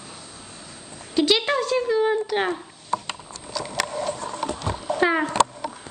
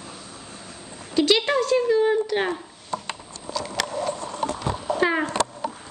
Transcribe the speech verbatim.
Gdzie to się wyłącza? Pa.